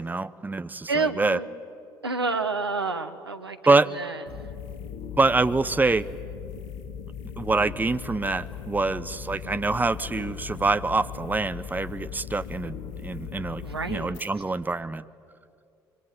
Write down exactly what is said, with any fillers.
you know, and it was just like Ew. that. Ugh, oh my But goodness. but I will say, what I gained from that was, like, I know how to survive off the land if I ever get stuck in a in in a, like, you know, a Right. jungle environment.